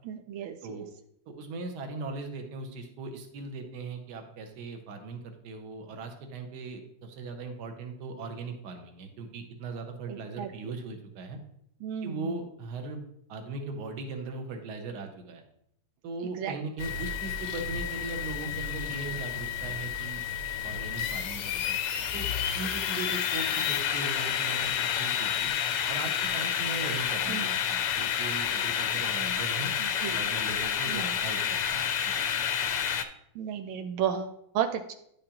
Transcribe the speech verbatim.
Yes, तो yes. तो उसमें सारी नॉलेज देते हैं उस चीज़ को, स्किल देते हैं कि आप कैसे फार्मिंग करते हो और आज के टाइम पे सबसे ज़्यादा इम्पोर्टेंट तो ऑर्गेनिक फार्मिंग है क्योंकि इतना ज़्यादा फर्टिलाइज़र का एग्ज़ैक्टली। यूज़ हो चुका है हुँ, कि वो हुँ। हर आदमी के बॉडी के अंदर वो फर्टिलाइज़र आ चुका है। तो कहीं न एग्ज़ैक्टली। कहीं उस चीज़ से बचने के लिए अब लोगों के अंदर ये जागरूकता है कि ऑर्गेनिक फार्मिंग करा जाए। तो उनकी चीज़ों को स्कोप से देखते हुए थोड़ा-सा सीखते ही सीखते और आज के टाइम पे मैं वही कर रहा हूँ हुँ, एक्चुअली। एक कोई एग्रीकल्चर एडवाइज़र हूँ जी। और मैं लोगों को हुँ। गाइड करता हूँ। जी। नहीं, नहीं, बहुत अच्छा